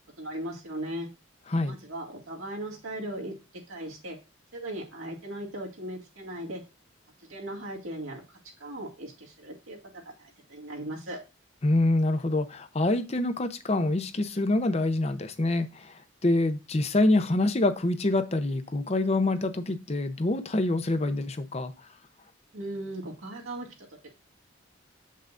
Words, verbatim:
ことになりますよね。はい。まずはお互いのスタイルを理解して、すぐに相手の意図を決めつけないで、発言の背景にある価値観を意識するっていうことが大切になります。うーん、なるほど。相手の価値観を意識するのが大事なんですね。で、実際に話が食い違ったり、誤解が生まれた時ってどう対応すればいいんでしょうか？うーん、誤解が起きた時